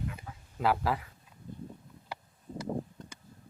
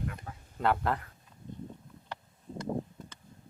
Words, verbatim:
นับนะ